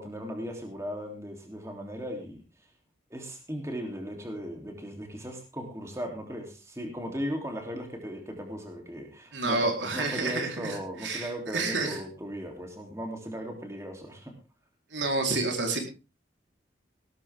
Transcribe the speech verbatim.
tener una vida asegurada de, de esa manera y es increíble el hecho de, de, que, de quizás concursar, ¿no crees? Sí, como te digo, con las reglas que te, que te puse, de que no, no, No. no sería esto, no sería algo que dañe tu, tu vida, pues no, no sería algo peligroso. No, sí, o sea, sí.